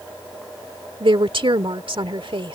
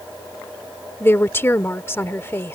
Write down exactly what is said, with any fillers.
There were tear marks on her face.